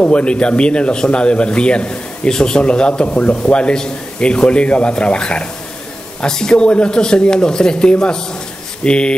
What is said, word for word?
Bueno, y también en la zona de Verdier. Esos son los datos con los cuales el colega va a trabajar. Así que bueno, estos serían los tres temas. Eh,